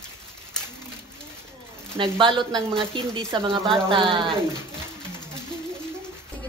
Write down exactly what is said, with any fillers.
Nagbalot ng mga candy sa mga bata.